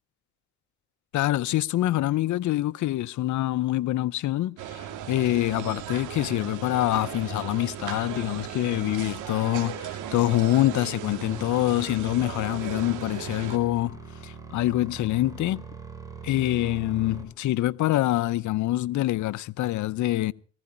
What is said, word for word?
Claro, si es tu mejor amiga, yo digo que es una muy buena opción. Eh, aparte de que sirve para afianzar la amistad, digamos que vivir todo, todo juntas, se cuenten todo, siendo mejores amigas me parece algo, algo excelente. Em, sirve para, digamos, delegarse tareas